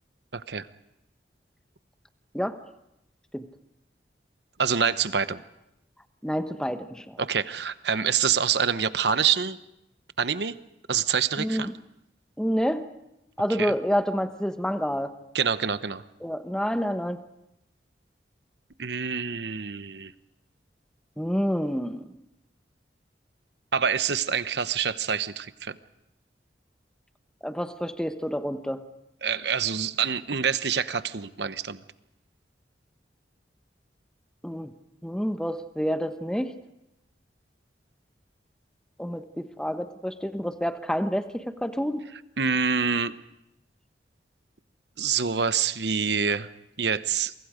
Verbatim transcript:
Okay. Ja, stimmt. Also nein zu beidem. Nein zu beidem. Okay. Ähm, ist das aus einem japanischen Anime? Also Zeichentrickfilm? Hm, ne? Also Okay. du, ja, du meinst dieses Manga. Genau, genau, genau. Ja, nein, nein, nein. Mm. Hm. Aber es ist ein klassischer Zeichentrickfilm. Was verstehst du darunter? Äh, also ein, ein westlicher Cartoon, meine ich damit. Mhm, was wäre das nicht? Um jetzt die Frage zu verstehen, was wäre kein westlicher Cartoon? Mm, sowas wie jetzt.